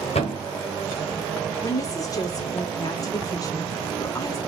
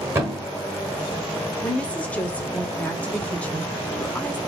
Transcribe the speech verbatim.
When Missus Joseph went back to the kitchen, her eyes